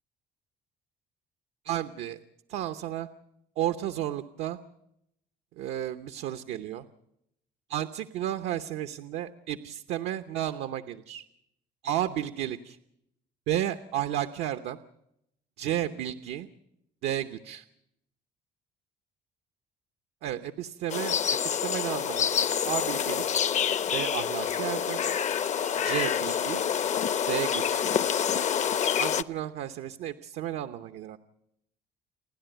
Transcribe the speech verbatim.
Abi tamam, sana orta zorlukta e, bir soru geliyor. Antik Yunan felsefesinde episteme ne anlama gelir? A. Bilgelik. B. Ahlaki erdem. C. Bilgi. D. Güç. Evet, episteme, episteme ne anlama gelir? A. Bilgelik. B. Ahlaki erdem. C. Bilgi. D. Güç. Antik Yunan felsefesinde episteme ne anlama gelir abi?